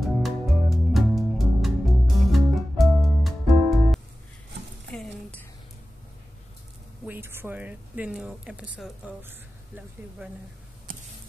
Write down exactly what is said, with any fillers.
And wait for the new episode of Lovely Runner.